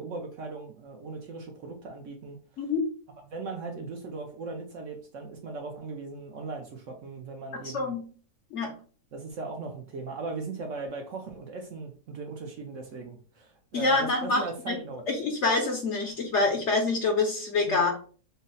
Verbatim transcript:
Oberbekleidung äh, ohne tierische Produkte anbieten. Mhm. Aber wenn man halt in Düsseldorf oder Nizza lebt, dann ist man darauf angewiesen, online zu shoppen, wenn man Ach so. eben, ja. Das ist ja auch noch ein Thema. Aber wir sind ja bei, bei Kochen und Essen und den Unterschieden deswegen. Äh, Ja, das, dann das nur macht als Side Note. ich, ich weiß es nicht. Ich weiß, ich weiß nicht, ob es vegan